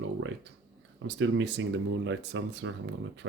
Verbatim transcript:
low rate. I'm still missing the Moonlight sensor. I'm gonna try